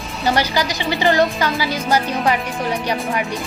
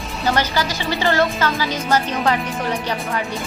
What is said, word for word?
નમસ્કાર દર્શક મિત્રો, લોક સામના ન્યૂઝમાંથી હું ભારતી સોલંકી આપનું હાર્દિક